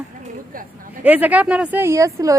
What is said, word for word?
এই জায়গায় আপনার আছে ইয়ে ছিল